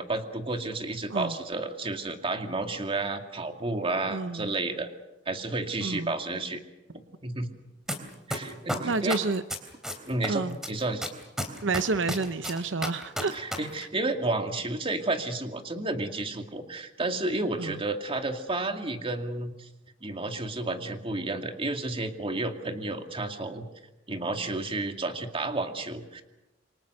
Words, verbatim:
不不过就是一直保持嗯。着就是打羽毛球啊、跑步啊这嗯。类的，还是会继续嗯。保持下去。那因为就是嗯，你说嗯。你说你说。没事没事，你先说。因因为网球这一块其实我真的没接触过，但是因为我觉嗯。得它的发力跟羽毛球是完全不一样的。因为之前我也有朋友，他从羽毛球去转去打网球，